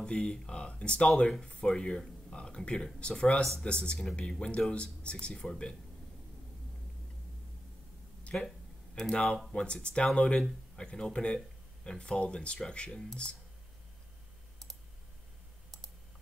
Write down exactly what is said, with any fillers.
the uh, installer for your uh, computer. So for us, this is going to be Windows sixty-four bit. Okay, and now once it's downloaded, I can open it and follow the instructions.